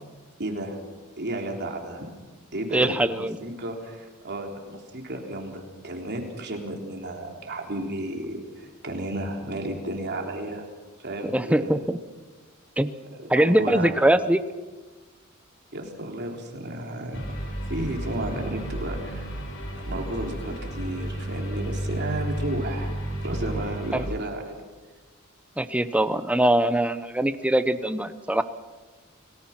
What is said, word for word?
ايه ده؟ ايه يا جدع ده؟ ايه ده؟ ايه الحلاوة دي؟ موسيقى. اه لا، موسيقى جامدة، كلمات مفيش أجمل منها. حبيبي كان هنا مالي الدنيا عليا، فاهم؟ الحاجات دي فيها الموضوع ذكريات ليك؟ يا اسطى والله. بص أنا في طبعا الأغاني بتبقى موجودة ذكريات كتير، فاهمني؟ بس يعني بتروح بتروح زي ما بيقول أك- غيرها عادي. اكيد طبعا، انا انا أنا اغاني كتيره جدا بقى بصراحه.